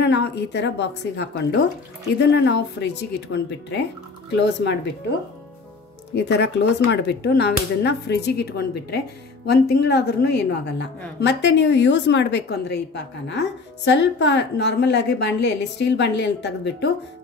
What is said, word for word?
ನಾವು ಈ ಥರ ಬಾಕ್ಸಿಗೆ ಹಾಕ್ಕೊಂಡು ಇದನ್ನು ನಾವು ಫ್ರಿಜ್ಜಿಗೆ ಇಟ್ಕೊಂಡ್ಬಿಟ್ರೆ ಕ್ಲೋಸ್ ಮಾಡಿಬಿಟ್ಟು ಈ ಥರ ಕ್ಲೋಸ್ ಮಾಡಿಬಿಟ್ಟು ನಾವು ಇದನ್ನು ಫ್ರಿಜ್ಜಿಗೆ ಇಟ್ಕೊಂಡ್ಬಿಟ್ರೆ ಒಂದು ತಿಂಗಳಾದ್ರೂ ಏನೂ ಆಗಲ್ಲ. ಮತ್ತೆ ನೀವು ಯೂಸ್ ಮಾಡಬೇಕು ಅಂದರೆ ಈ ಪಾಕನ ಸ್ವಲ್ಪ ನಾರ್ಮಲ್ ಆಗಿ ಬಾಣಲೆಯಲ್ಲಿ ಸ್ಟೀಲ್ ಬಾಣಲೆಯಲ್ಲಿ ತೆಗೆದ್ಬಿಟ್ಟು